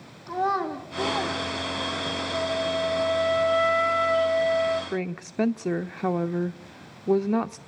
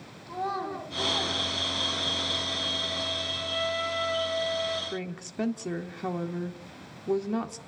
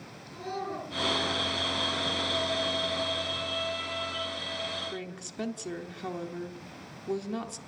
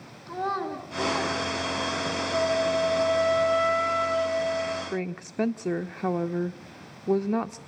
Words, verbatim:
Frank Spencer, however, was not